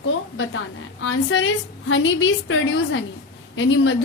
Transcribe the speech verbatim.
को बताना है। आंसर इज हनी बीज प्रोड्यूस हनी, यानी मधु